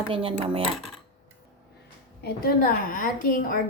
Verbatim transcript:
natin yan mamaya. Ito na ating organic